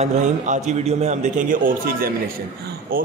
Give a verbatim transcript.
रहीम आज की वीडियो में हम देखेंगे ओ सी एग्जामिनेशन।